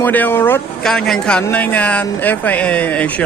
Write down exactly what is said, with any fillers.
โมเดลรถการแข่งขันในงาน เอฟ ไอ เอ Asia